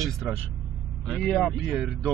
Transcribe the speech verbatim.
Czy straż? Ja pierdolę.